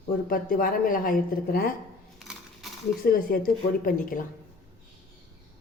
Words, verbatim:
ஒரு பத்து வரமிளகாய் எடுத்துருக்கிறேன். மிக்சியில் சேர்த்து பொடி பண்ணிக்கலாம்.